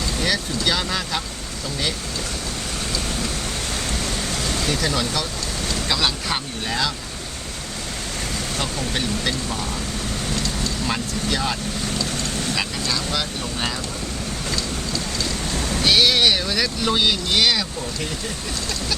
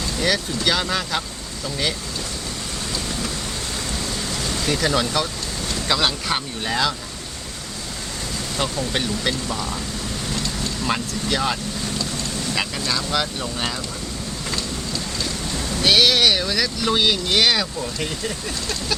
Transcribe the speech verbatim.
นี่สุดยอดมากครับตรงนี้คือถนนเขากำลังทำอยู่แล้วก็คงเป็นหลุมเป็นบ่อมันสุดยอดแต่กระน้ำก็ลงแล้วนี่มันจะลุยอย่างนี้โอ้ย